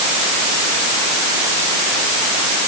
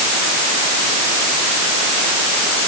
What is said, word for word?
(no speech)